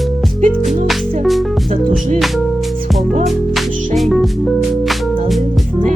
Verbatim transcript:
спіткнувся, затужив, сховав в кишеню, налив в неї